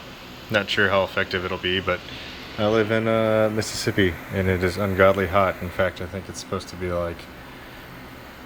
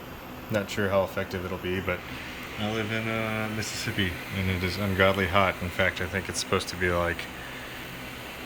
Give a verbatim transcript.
Not sure how effective it'll be, but I live in uh, Mississippi and it is ungodly hot. In fact, I think it's supposed to be like